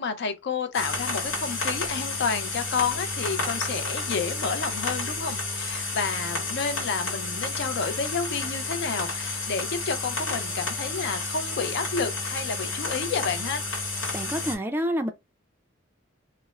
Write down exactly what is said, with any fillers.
Mà thầy cô tạo ra một cái không khí an toàn cho con á, thì con sẽ dễ mở lòng hơn, đúng hông? Và nên là mình nên trao đổi với giáo viên như thế nào để giúp cho con của mình cảm thấy là không bị áp lực hay là bị chú ý vậy bạn ha? Bạn có thể đó là